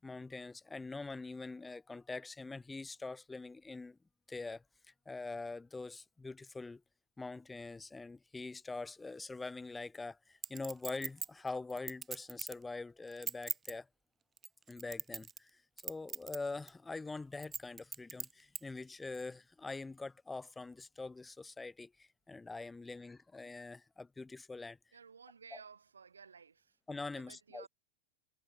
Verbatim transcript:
mountains, and no one even uh, contacts him, and he starts living in there, uh, those beautiful mountains, and he starts uh, surviving like a, you know, wild, how wild person survived uh, back there, back then. So uh, I want that kind of freedom in which uh, I am cut off from this toxic society, and I am living uh, a beautiful and your own way of uh, your life anonymous with your life.